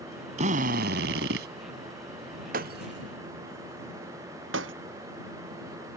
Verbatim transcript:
(no speech)